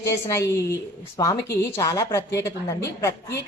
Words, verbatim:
చేసిన ఈ స్వామికి చాలా ప్రత్యేకత ఉందండి. ప్రత్యేక